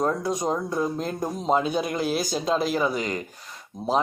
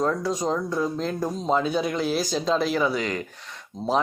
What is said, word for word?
சுழன்று சுழன்று மீண்டும் மனிதர்களையே சென்றடைகிறது.